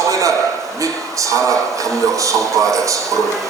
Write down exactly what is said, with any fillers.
통일한 및 산업협력 성과 엑스포를